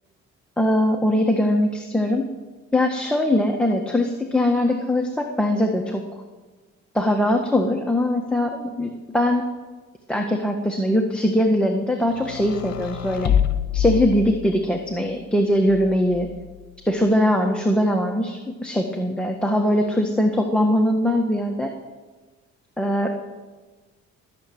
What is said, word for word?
Aaa, orayı da görmek istiyorum. Ya, şöyle, evet, turistik yerlerde kalırsak bence de çok daha rahat olur ama mesela ben, işte, erkek arkadaşımla yurt dışı gezilerinde daha çok şeyi seviyoruz, böyle, şehri didik didik etmeyi, gece yürümeyi, işte, şurada ne varmış, şurada ne varmış şeklinde. Daha böyle turistlerin toplanmalarından ziyade, eee